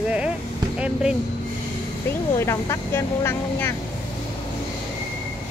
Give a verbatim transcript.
Ghế êm rin, tiếng ngồi đồng tắc trên vô lăng luôn nha.